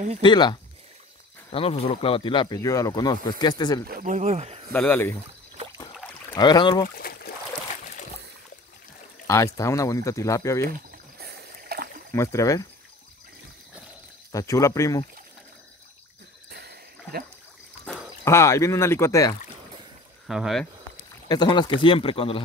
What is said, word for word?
Tila. Ranulfo solo clava tilapia, yo ya lo conozco. Es que este es el... Voy, voy, voy. Dale, dale, viejo. A ver, Ranulfo. Ahí está, una bonita tilapia, viejo. Muestre a ver. Está chula, primo. Mira. Ah, ahí viene una licotea. Vamos a ver. Estas son las que siempre cuando las